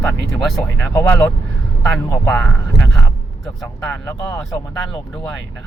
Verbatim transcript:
ตัดนี้ถือว่าสวยนะเพราะว่ารถตันกว่าๆนะครับเกือบสองตันแล้วก็ทรงมันต้านลมด้วยนะครับ